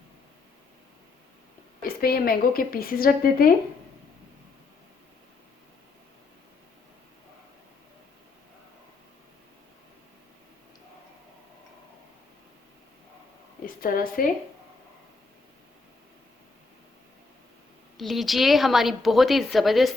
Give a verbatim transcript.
इस पे ये मैंगो के पीसेस रख देते हैं। इस तरह से लीजिए, हमारी बहुत ही ज़बरदस्त